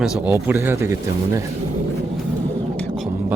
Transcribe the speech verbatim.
그래서 업을 해야 되기 때문에 이렇게 건반